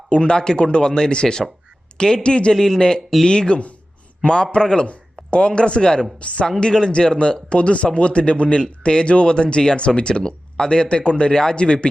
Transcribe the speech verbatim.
ഉണ്ടാക്കിക്കൊണ്ടു വന്നതിന് ശേഷം K T ജലീലിനെ ലീഗും മാപ്രകളും കോൺഗ്രസ്സുകാരും സംഘികളും ചേർന്ന് പൊതുസമൂഹത്തിൻ്റെ മുന്നിൽ തേജോവധം ചെയ്യാൻ ശ്രമിച്ചിരുന്നു. അദ്ദേഹത്തെ കൊണ്ട് രാജിവെപ്പിക്കും